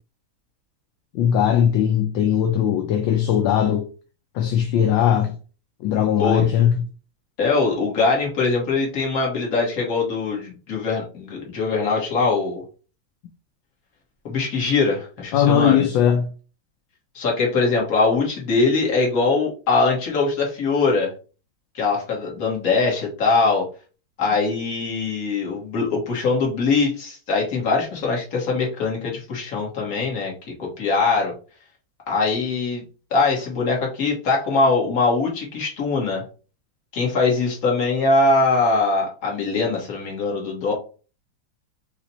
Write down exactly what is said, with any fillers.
O Garen tem, tem outro, tem aquele soldado pra se inspirar, o Dragonlight, Pô, né? é, o, o Garen, por exemplo, ele tem uma habilidade que é igual do Juver, Juggernaut lá, o, o bicho que gira, acho que é o seu Aham, nome. isso é. Só que aí, por exemplo, a ult dele é igual a antiga ult da Fiora, que ela fica dando dash e tal. Aí o, bl- o puxão do Blitz. Aí tem vários personagens que tem essa mecânica de puxão também, né? Que copiaram. Aí, ah, esse boneco aqui tá com uma, uma ult que stuna. Quem faz isso também é a, a Milena, se não me engano, do Dó.